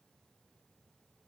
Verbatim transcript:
(no speech)